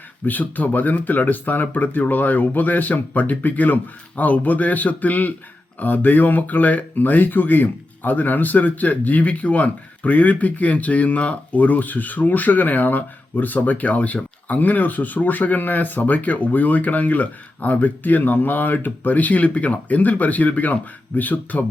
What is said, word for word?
വിശുദ്ധ വചനത്തിൽ അടിസ്ഥാനപ്പെടുത്തിയുള്ളതായ ഉപദേശം പഠിപ്പിക്കലും ആ ഉപദേശത്തിൽ ദൈവമക്കളെ നയിക്കുകയും അതിനനുസരിച്ച് ജീവിക്കുവാൻ പ്രേരിപ്പിക്കുകയും ചെയ്യുന്ന ഒരു ശുശ്രൂഷകനെയാണ് ഒരു സഭയ്ക്ക് ആവശ്യം. അങ്ങനെ ഒരു ശുശ്രൂഷകനെ സഭയ്ക്ക് ഉപയോഗിക്കണമെങ്കിൽ ആ വ്യക്തിയെ നന്നായിട്ട് പരിശീലിപ്പിക്കണം. എന്തിൽ പരിശീലിപ്പിക്കണം? വിശുദ്ധ